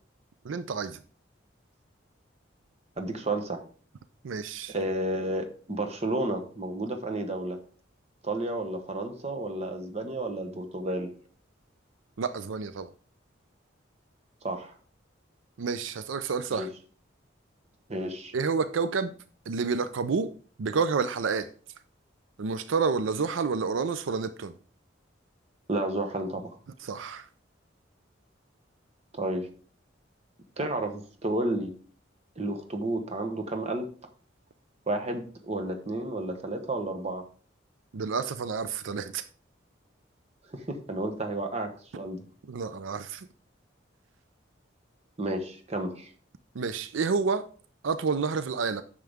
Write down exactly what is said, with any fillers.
اللي انت عايزه. أديك سؤال سهل. ماشي. آه برشلونة موجودة في أنهي دولة؟ إيطاليا ولا فرنسا ولا أسبانيا ولا البرتغال؟ لا، اسبانيا طبعا. صح. ماشي، هسألك سؤال سهل. ماشي. ايه ماشي. هو الكوكب اللي بيلقبوه بكوكب الحلقات؟ المشتري ولا زحل ولا اورانوس ولا نبتون؟ لا، زحل طبعا. صح. طيب، تعرف تقول لي الأخطبوط عنده كام قلب؟ واحد ولا اتنين ولا تلاتة ولا أربعة؟ للاسف انا عارف ثلاثة. أنا قلت هيوقعك السؤال ده. لا، انا عارف. ماشي، كمل. ماشي. ايه هو اطول نهر في العالم؟